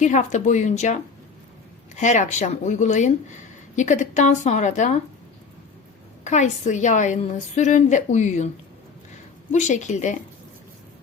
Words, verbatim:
Bir hafta boyunca her akşam uygulayın. Yıkadıktan sonra da kayısı yağını sürün ve uyuyun. Bu şekilde